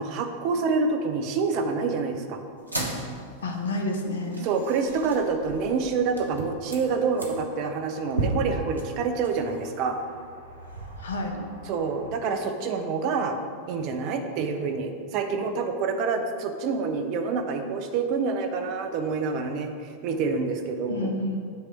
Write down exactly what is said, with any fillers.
発行されるときに審査がないじゃないですか。あ、ないですね。そう、クレジットカードだと年収だとか持ち家がどうのとかっていう話も根掘り葉掘り聞かれちゃうじゃないですか。はい、そうだからそっちの方がいいんじゃないっていうふうに、最近も多分これからそっちの方に世の中移行していくんじゃないかなと思いながらね見てるんですけど、うん